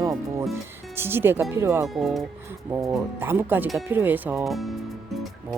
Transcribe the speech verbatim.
뭐 지지대가 필요하고 뭐 나뭇가지가 필요해서 뭐